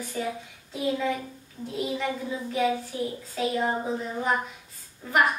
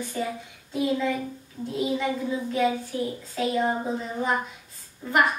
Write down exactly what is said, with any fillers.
Dina, dina gnuggar, säger ögonen. Va? Va?